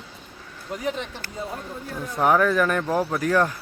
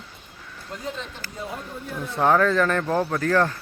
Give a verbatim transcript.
ਵਧੀਆ ਟਰੈਕਟਰ ਸੀ ਆ। ਸਾਰੇ ਜਣੇ ਬਹੁਤ ਵਧੀਆ